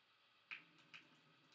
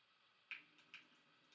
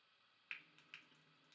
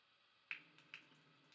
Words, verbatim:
(no speech)